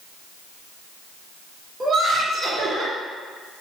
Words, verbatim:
What?